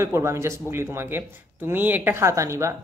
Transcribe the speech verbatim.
করবা আমি জাস্ট বলি তোমাকে তুমি একটা খাতা নিবা